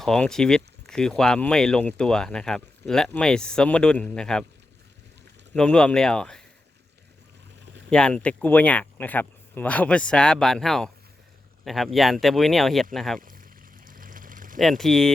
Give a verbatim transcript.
ของชีวิตคือความไม่ลงตัวนะครับและไม่สมดุลนะครับรวมๆแล้วย่านแต่กูบ่อยากนะครับว่าภาษาบ้านเฮานะครับย่านแต่บ่มีแนวเฮ็ดนะครับแทนที่